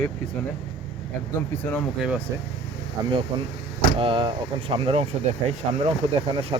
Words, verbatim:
পিছনে একদম পিছনে মুখে আছে। আমি এখন এখন সামনের অংশ দেখাই। সামনের অংশ দেখানোর সাথে